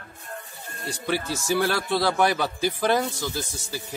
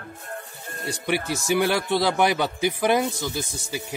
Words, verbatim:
is pretty similar to the Bai but different. So this is the